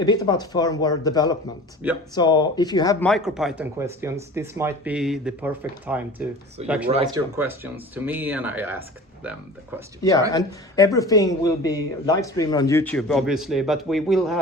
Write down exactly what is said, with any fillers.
a bit about firmware development. Yeah. So if you have MicroPython questions, this might be the perfect time to, so to you write your them. questions to me and I ask them the questions. Yeah, right? And everything will be live streamed on YouTube, obviously, but we will have